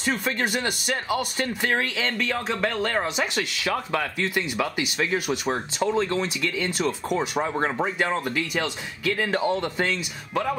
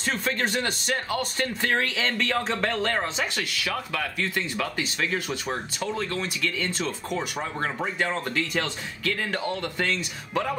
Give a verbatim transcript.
Two figures in the set, Austin Theory and Bianca Belair. I was actually shocked by a few things about these figures, which we're totally going to get into, of course, right? We're going to break down all the details, get into all the things, but I was